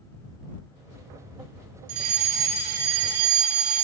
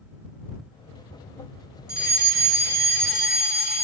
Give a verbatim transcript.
(no speech)